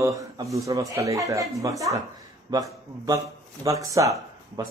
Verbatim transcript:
अब दूसरा बक्सा लेता है, बक्सा बक, बक, बक्सा